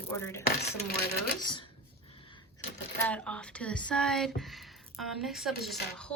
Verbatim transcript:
ordered some more of those. So put that off to the side. Um, next up is just a whole